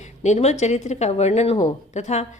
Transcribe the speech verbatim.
निर्मल चरित्र का वर्णन हो तथा